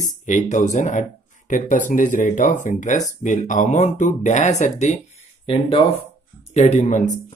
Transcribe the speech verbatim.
eight thousand at ten percent rate of interest will amount to dash at the end of eighteen months.